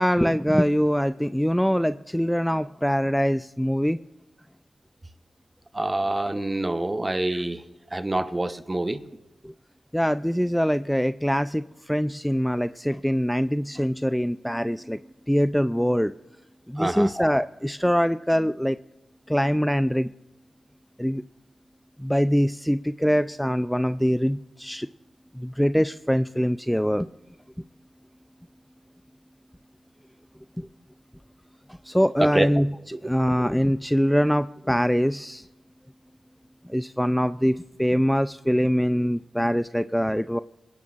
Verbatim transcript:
like uh, you, I think you know, like Children of Paradise movie. Uh, no, I have not watched that movie. Yeah, this is a, like a, a classic French cinema, like set in nineteenth century in Paris, like theater world. Uh This huh. is a historical, like climbed and rig, rig, by the city critics and one of the rich, greatest French films ever. So uh, Okay. in uh, in Children of Paris is one of the famous film in Paris. Like uh, it was